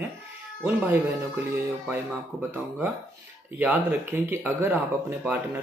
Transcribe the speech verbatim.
उन भाई बहनों के लिए ये उपाय मैं आपको बताऊंगा। याद रखें कि अगर आप अपने पार्टनर